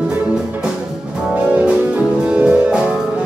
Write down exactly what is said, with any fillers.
(no speech)